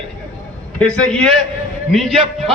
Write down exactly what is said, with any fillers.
ফেসে গিয়ে নিজে